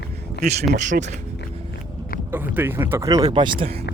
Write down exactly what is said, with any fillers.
піший маршрут тих гвинтокрилих, бачите.